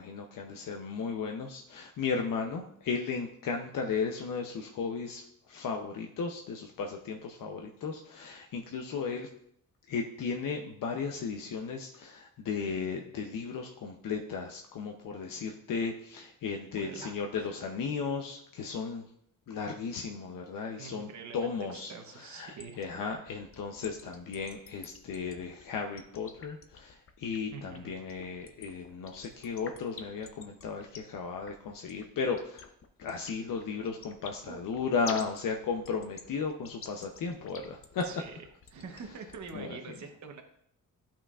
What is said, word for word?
imagino que han de ser muy buenos. Mi hermano, él le encanta leer, es uno de sus hobbies favoritos, de sus pasatiempos favoritos. Incluso él eh, tiene varias ediciones de, de libros completas, como por decirte, eh, del Señor de los Anillos, que son larguísimos, ¿verdad? Y son tomos. Sí. Ajá, entonces también este de Harry Potter y uh-huh. también eh, eh, no sé qué otros me había comentado el que acababa de conseguir, pero así los libros con pasta dura, o sea, comprometido con su pasatiempo, ¿verdad? Sí. Me imagino, sí, una